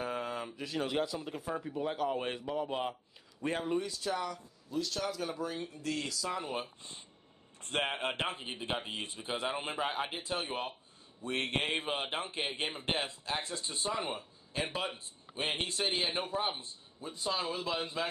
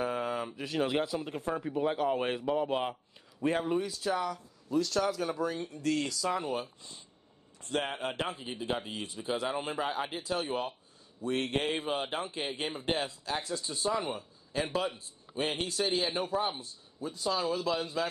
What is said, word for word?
Um, just, you know, got something to confirm people like always, blah, blah, blah. We have Luis Cha. Luis Cha is going to bring the Sanwa that uh, Donkey got to use, because I don't remember, I, I did tell you all, we gave uh, Donkey a Game of Death access to Sanwa and buttons, and he said he had no problems with the Sanwa, with the buttons,